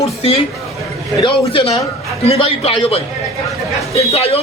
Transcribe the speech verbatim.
করছি এটাও হচ্ছে না, তুমি ভাই একটু আয়ো ভাই একটু আয়ো।